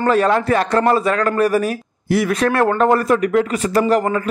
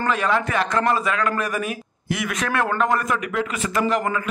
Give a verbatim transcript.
ఎలాంటి అక్రమాలు జరగడం లేదని ఈ విషయమే ఉండవల్లితో డిబేట్ కు సిద్ధంగా ఉన్నట్లు